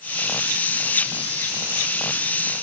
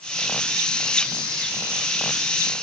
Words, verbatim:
(no speech)